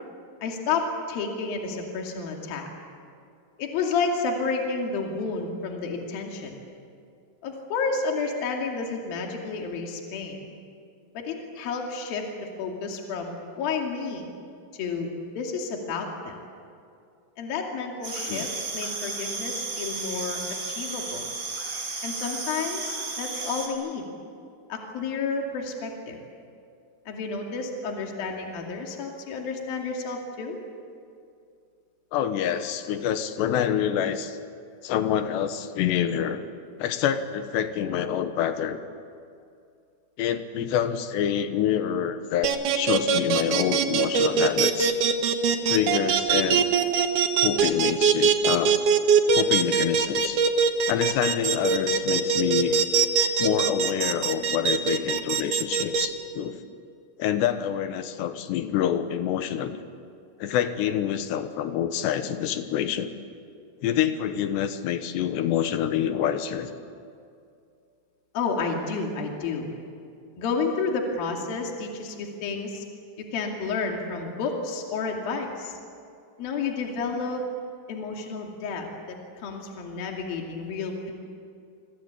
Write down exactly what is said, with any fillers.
I stopped taking it as a personal attack. It was like separating the wound from the intention. Of course, understanding doesn't magically erase pain, but it helps shift the focus from why me to this is about them. And that mental shift made forgiveness feel more achievable. And sometimes that's all we need, a clearer perspective. Have you noticed understanding others helps you understand yourself too? Oh, yes, because when I realize someone else's behavior, I start reflecting my own pattern. It becomes a mirror that shows me my own emotional habits, triggers, and coping, mechanisms. Uh, coping mechanisms. Understanding others makes me more aware of what I bring into relationships with. And that awareness helps me grow emotionally. It's like gaining wisdom from both sides of the situation. Do you think forgiveness makes you emotionally wiser? Oh, I do, I do. Going through the process teaches you things you can't learn from books or advice. Now you develop emotional depth that comes from navigating real